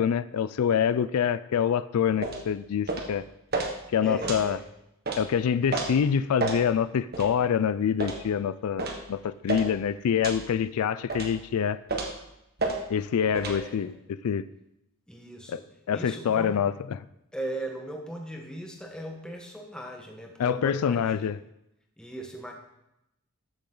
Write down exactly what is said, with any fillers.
né? É o seu ego que é, que é o ator, né? Que você disse que é, que é a nossa... É o que a gente decide fazer, a nossa história na vida, a nossa, nossa trilha, né? Esse ego que a gente acha que a gente é. Esse ego, esse, esse, isso, essa isso história no, nossa. É, no meu ponto de vista, é o personagem, né? Porque é o personagem. Isso, mas